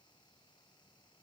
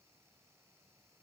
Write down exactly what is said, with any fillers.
(no speech)